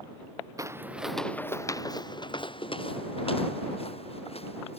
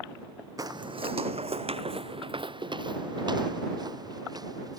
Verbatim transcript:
(no speech)